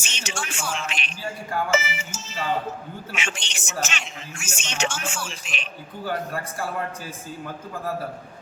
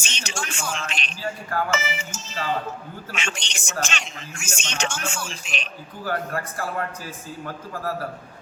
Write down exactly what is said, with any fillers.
Received on phone pay. ఇండియాకి కావాల్సిన youth కావాలి. Youth rupees ten received on phone pay. ఎక్కువగా డ్రగ్స్ కి అలవాటు చేసి మత్తు పదార్థాలు